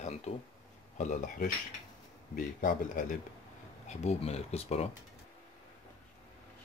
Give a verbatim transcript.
دهنته. هلا رح رش بكعب القالب حبوب من الكزبرة